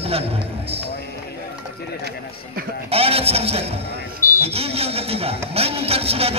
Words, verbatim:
sembilan belas. Orange Samsung di game yang ketiga mainkan sudah